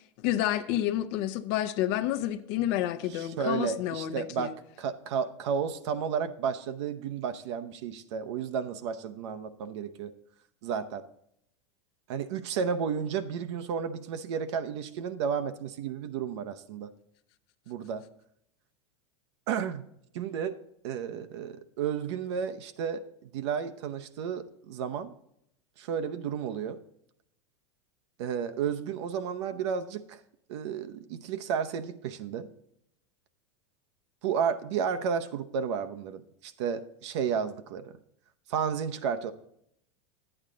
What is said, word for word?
Güzel, iyi, mutlu mesut başlıyor. Ben nasıl bittiğini merak ediyorum. Kaos Şöyle ne işte oradaki? bak ka- ka- kaos tam olarak başladığı gün başlayan bir şey işte. O yüzden nasıl başladığını anlatmam gerekiyor zaten. Hani üç sene boyunca bir gün sonra bitmesi gereken ilişkinin devam etmesi gibi bir durum var aslında burada. Şimdi e, Özgün ve işte Dilay tanıştığı zaman şöyle bir durum oluyor. E, Özgün o zamanlar birazcık e, itlik serserilik peşinde. Bu ar- bir arkadaş grupları var bunların. İşte şey yazdıkları. Fanzin çıkartıyor.